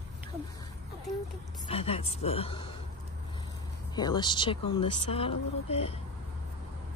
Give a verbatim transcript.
I think it's... Oh, that's the... Here, let's check on this side a little bit.